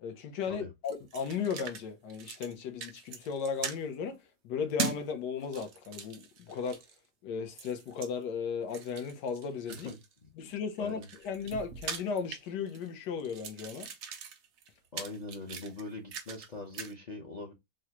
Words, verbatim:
Çünkü hani Tabii. anlıyor bence. Hani içten içe biz içgüdüsel olarak anlıyoruz onu. Böyle devam eden olmaz artık. Hani bu bu kadar e, stres, bu kadar e, adrenalin fazla bize değil. Bir süre sonra kendine kendine alıştırıyor gibi bir şey oluyor bence ona. Aynen öyle. Bu böyle gitmez tarzı bir şey olabilir.